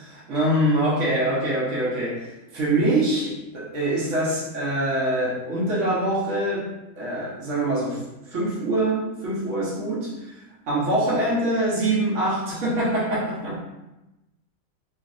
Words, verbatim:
Ähm, okay, okay, okay, okay. Für mich äh, ist das äh, unter der Woche, äh, sagen wir mal so f- fünf Uhr. fünf Uhr ist gut. Am Wochenende sieben, acht.